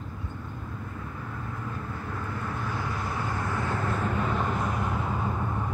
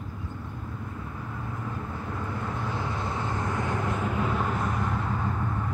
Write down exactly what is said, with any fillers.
(no speech)